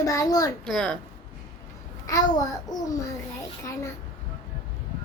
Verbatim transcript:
bangun. Nah. Awak umar kayak kana.